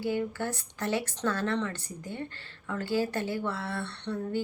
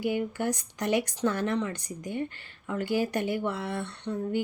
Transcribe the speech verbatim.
ಈಗ ತಲೆಗೆ ಸ್ನಾನ ಮಾಡಿಸಿದ್ದೆ. ಅವಳಿಗೆ ತಲೆಗೆ ವಾ